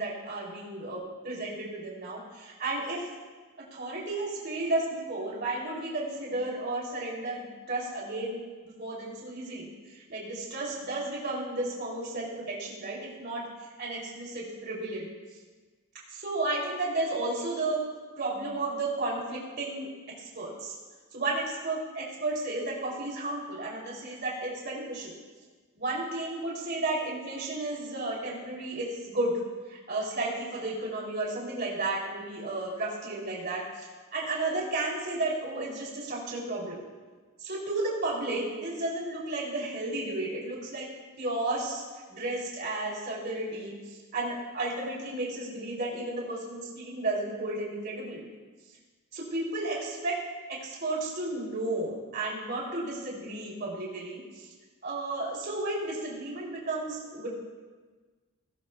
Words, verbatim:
that are being uh, presented to them now. And if authority has failed us before, why would we consider or surrender trust again before them so easily? Like this trust does become this form of self-protection, right? If not an explicit rebellion. So I think that there's also the problem of the conflicting experts. So one expert, expert says that coffee is harmful, another says that it's beneficial. One claim would say that inflation is uh, temporary, it's good, uh, slightly for the economy or something like that, maybe a rough claim like that. And another can say that, oh, it's just a structural problem. So to the public, this doesn't look like the healthy debate. It looks like chaos dressed as certainty, and ultimately makes us believe that even the person who's speaking doesn't hold any credibility. So people expect experts to know and not to disagree publicly. Uh, so when disagreement becomes